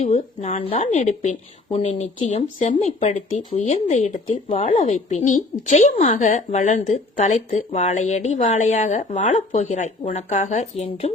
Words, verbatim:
நான் தான் எடுப்பேன். உன்னை நிச்சயம் செம்மைப்படுத்தி உயர்ந்த இடத்தில் வாழ வைப்பேன். நீ நிச்சயமாக வளர்ந்து தலைத்து வாழையடி வாழையாக வாழப் போகிறாய். உனக்காக என்றும்